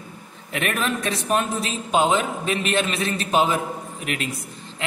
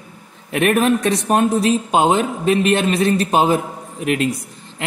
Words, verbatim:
Red one correspond to the power when we are measuring the power readings.